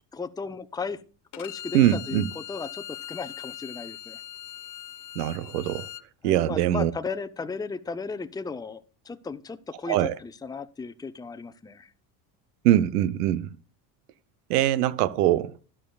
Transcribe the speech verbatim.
こともかい美味しくできたといううん。ことがちょっと少ないかもしれないですね。なるほど。いや、まあ、まあ、でも食べれ食べれる食べれるけど、ちょっとちょっと焦げちゃったはい。りしたなっていう経験はありますね。うんうんうん。えーなんかこう